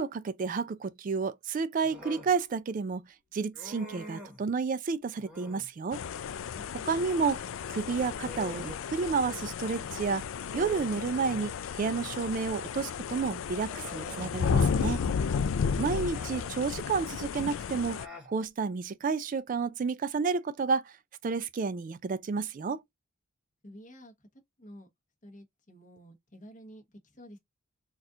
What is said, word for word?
をかけて吐く呼吸を数回繰り返すだけでも自律神経が整いやすいとされていますよ。他にも首や肩をゆっくり回すストレッチや夜寝る前に部屋の照明を落とすこともリラックスにつながりますね。毎日長時間続けなくてもこうした短い習慣を積み重ねることがストレスケアに役立ちますよ。首や肩のストレッチも手軽にできそうです。